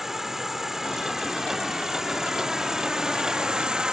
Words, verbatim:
(no speech)